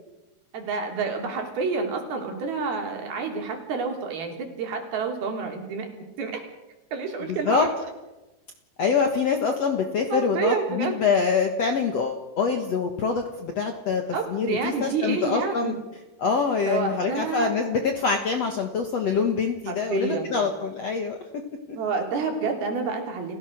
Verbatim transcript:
ده ده ده حرفيًا أصلًا قُلت لها عادي حتى لو س يعني ستي حتى لو سمرا أنتِ ما أنتِ ما ما تخلّينيش أقول كلمة وِحشة. بالضبط. أيوه في ناس أصلًا بتسافر حرفيًا وتقعد تجيب بجد. tanning oils وproducts بتاعة بالضبط تسمير ودي يعني في sessions إيه أصلًا يعني؟ آه يعني حضرتِك عارفة فوقتها الناس بتدفع كام عشان توصل للون بنتي ده؟ قولي لنا حرفيًا كده على آه. طول، أيوه. فوقتها بجد أنا بقى اتعلمت